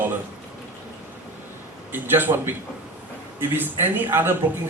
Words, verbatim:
dollars in just one week. If it's any other broking